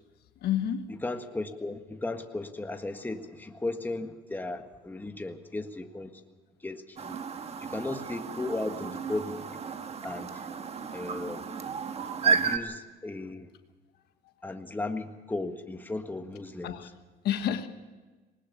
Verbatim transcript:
You Mm-hmm. can't question you can't question. As I said, if you question their religion, it gets to a point you get killed. You cannot stay go out in the public and um abuse a an Islamic god in front of Muslims.